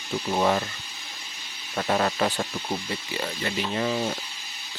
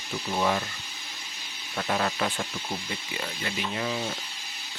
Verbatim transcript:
itu keluar rata-rata satu kubik ya, jadinya